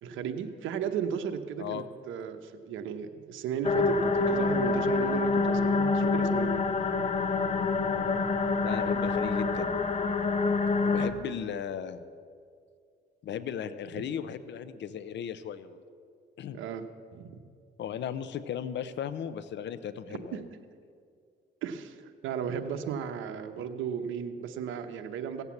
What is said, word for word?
الخارجي، في حاجات انتشرت كده اه كانت آه، في يعني السنين اللي فاتت كانت في كذا حاجة منتشرة منها أنا كنت بسمعها، مش فاكر اسمها إيه. لا انا بحب الخليجي جدا، وبحب ال بحب ال- الخليجي، وبحب الاغاني الجزائريه شويه برضه. اه. هو اي نعم نص الكلام مبقاش فاهمه، بس الاغاني بتاعتهم حلوه يعني. لا أنا بحب أسمع برضو مين، بس ما يعني بعيدا بقى